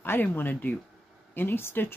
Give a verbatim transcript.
I didn't want to do any stitching.